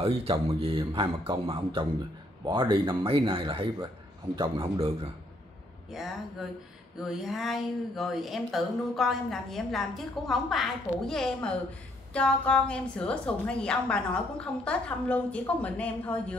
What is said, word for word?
ở với chồng mà gì hai mặt con mà ông chồng bỏ đi năm mấy nay là thấy ông chồng là không được rồi. Dạ rồi rồi hai rồi em tự nuôi con, em làm gì em làm chứ cũng không có ai phụ với em mà cho con em sữa sùng hay gì. Ông bà nội cũng không tới thăm luôn, chỉ có mình em thôi. Vừa